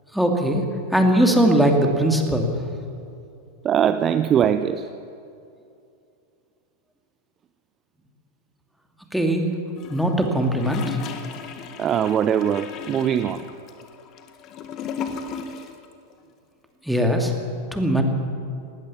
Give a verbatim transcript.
Okay, and you sound like the principal. Uh, thank you, I guess. Okay, not a compliment. Uh, whatever. Moving on. Yes, to met